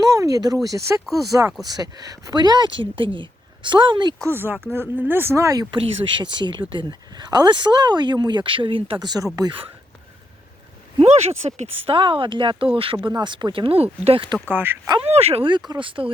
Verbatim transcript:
Шановні друзі, це козак оце. В Пирятині славний козак, не, не знаю прізвища цієї людини. Але слава йому, якщо він так зробив. Може це підстава для того, щоб нас потім, ну, дехто каже, а може використали.